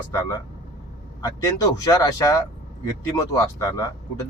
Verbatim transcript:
असताना, अत्यंत हुशार अशा व्यक्तिमत्व असताना कुठे